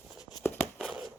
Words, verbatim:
(no speech)